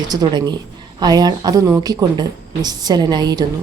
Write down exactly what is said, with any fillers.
തുടങ്ങി. അയാൾ അത് നോക്കിക്കൊണ്ട് നിശ്ചലനായിരുന്നു.